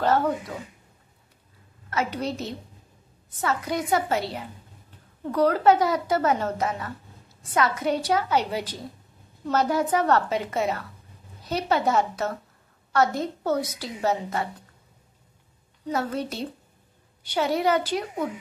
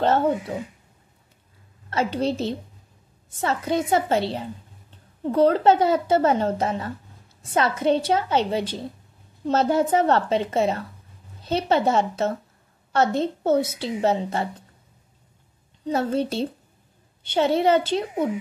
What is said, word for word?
फुकळा होतो. आठवी टीप, साखरेचा पर्याय. गोड पदार्थ बनवताना साखरेच्या ऐवजी मधाचा वापर करा. हे पदार्थ अधिक पौष्टिक बनतात. नववी टीप, शरीराची ऊर्जा